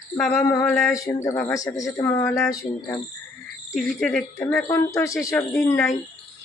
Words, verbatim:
বাবা মহালয়া শুনতো, বাবার সাথে সাথে মহালয়া শুনতাম, টিভিতে দেখতাম। এখন তো সেসব দিন নাই,